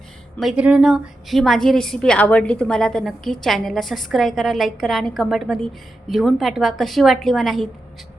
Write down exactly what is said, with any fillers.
मैत्रिणींनो, ही माझी रेसिपी आवडली तुम्हाला तर नक्कीच चॅनलला सबस्क्राईब करा, लाईक करा आणि कमेंटमध्ये लिहून पाठवा कशी वाटली वा नाही.